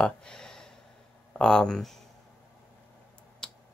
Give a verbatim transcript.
um,